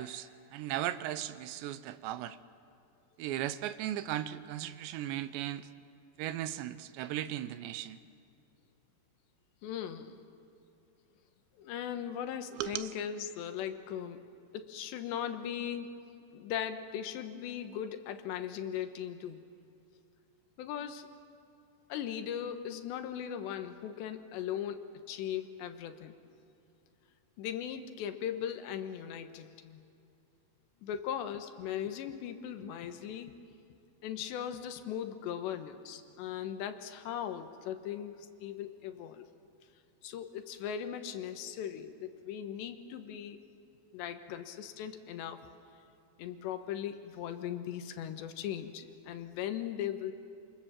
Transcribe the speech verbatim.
and never tries to misuse their power. See, respecting the country- constitution maintains fairness and stability in the nation. Hmm. And what I think is uh, like um, it should not be that they should be good at managing their team too. Because a leader is not only the one who can alone achieve everything, they need capable and united team. Because managing people wisely ensures the smooth governance, and that's how the things even evolve. So it's very much necessary that we need to be like consistent enough in properly evolving these kinds of change. And when they will